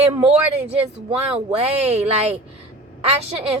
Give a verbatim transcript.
in more than just one way. Like, I shouldn't